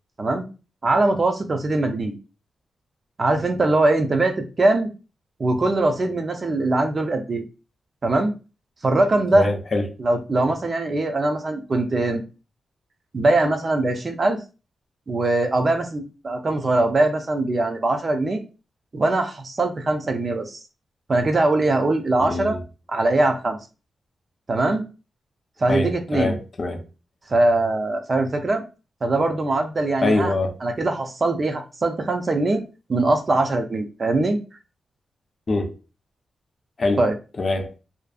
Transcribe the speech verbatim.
تمام، على متوسط رصيد المدنيين. عارف انت اللي هو ايه، انت بعت بكام وكل رصيد من الناس اللي عندي دول قد ايه. تمام. فالرقم ده تمام حلو. لو لو مثلا يعني ايه، انا مثلا كنت بايع مثلا ب عشرين ألف و... او بايع مثلا بارقام صغيره، بايع مثلا ب- يعني ب عشرة جنيه وانا حصلت خمسة جنيه بس، فانا كده هقول ايه، هقول ال عشرة مم. على ايه، على خمسة. تمام. فهتديك ايوه اتنين. تمام تمام. ف... فاهم الفكره. فده برضو معدل يعني، ها ايوه. انا كده حصلت ايه، حصلت خمسة جنيه من اصل عشرة جنيه، فاهمني. مم. حلو طيب. تمام.